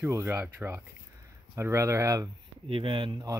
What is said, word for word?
two-wheel drive truck. I'd rather have, even on